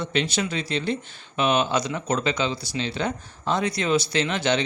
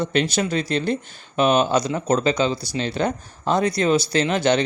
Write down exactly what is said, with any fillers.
Pension ರೀತಿಯಲ್ಲಿ ಅದನ್ನು ಕೊಡಬೇಕಾಗುತ್ತೆ ಸ್ನೇಹಿತರೆ. ಆ ರೀತಿಯ ವ್ಯವಸ್ಥೆಯನ್ನು ಜಾರಿಗೆ